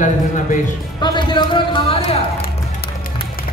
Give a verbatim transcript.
Πάμε χειροκρότημα, Μαρία!